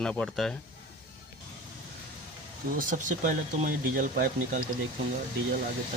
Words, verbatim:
करना पड़ता है। तो सबसे पहले तो मैं डीजल पाइप निकाल के देखूंगा, डीजल आगे तक